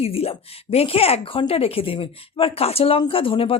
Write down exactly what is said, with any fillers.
দিয়ে দিলাম, মেখে এক ঘন্টা রেখে দেবেন। এবার কাঁচা লঙ্কা, ধনেপাতা